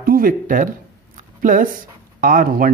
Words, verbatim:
to vector plus are one